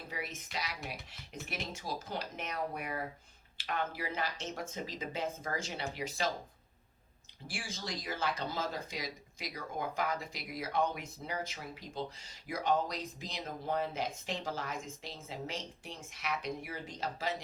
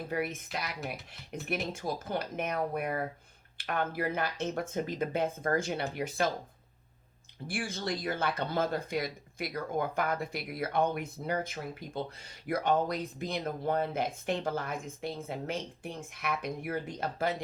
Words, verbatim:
very stagnant. It's getting to a point now where um, you're not able to be the best version of yourself. Usually you're like a mother figure or a father figure. You're always nurturing people. You're always being the one that stabilizes things and makes things happen. You're the abundant